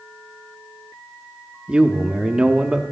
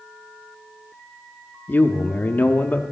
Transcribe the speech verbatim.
You will marry no one but